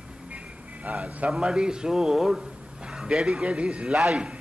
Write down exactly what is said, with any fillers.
Uh, somebody should dedicate his life